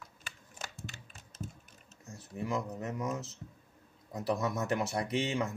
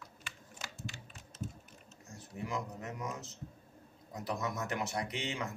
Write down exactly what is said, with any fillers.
Subimos, volvemos. Cuantos más matemos aquí, más